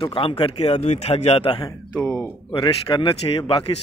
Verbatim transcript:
तो काम करके आदमी थक जाता है, तो रेस्ट करना चाहिए। बाकी